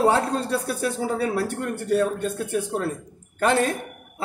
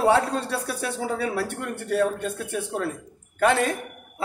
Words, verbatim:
వాటి గురించి డిస్కస్ చేసుకుంటారు కానీ మంచి గురించి ఎవరు డిస్కస్ చేసుకోరని. కానీ